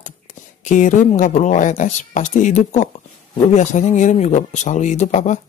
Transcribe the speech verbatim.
kirim nggak perlu O S S pasti hidup kok. Gue biasanya ngirim juga selalu hidup apa